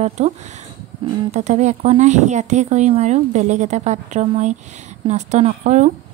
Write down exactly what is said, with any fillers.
পাত্ৰটো তথাপি একো নাই ইয়াতে কৰিম আৰু বেলেগ এটা পাত্ৰ মই নষ্ট নকৰোঁ